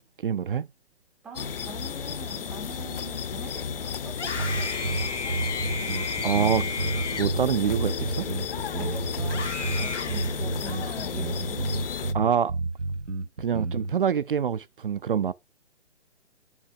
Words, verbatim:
게임을 해? 아, 뭐 다른 이유가 있겠어? 아, 그냥 좀 편하게 게임하고 싶은 그런 마음.